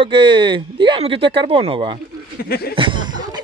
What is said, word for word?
Que, dígame que usted es Carbónova.